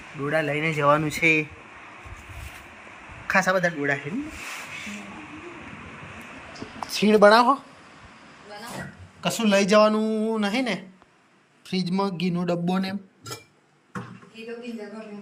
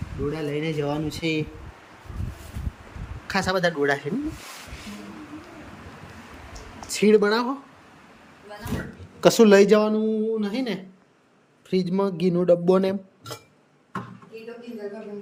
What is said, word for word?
ડોડા લઈને જવાનું છે. ખાસા બધા ડોડા છે ને. છીણ બનાવો. કશું લઈ જવાનું નહીં ને? ફ્રીજમાં ઘીનો ડબ્બો ને એમ